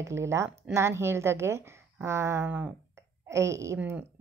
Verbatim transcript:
ಆಗಲಿಲ್ಲ. ನಾನು ಹೇಳ್ದಾಗೆ